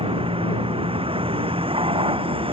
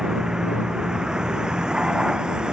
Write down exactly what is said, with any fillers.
(no speech)